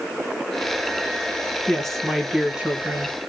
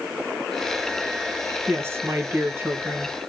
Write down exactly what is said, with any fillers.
Yes, my dear children.